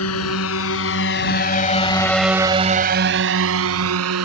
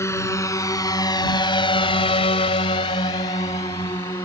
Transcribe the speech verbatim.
(no speech)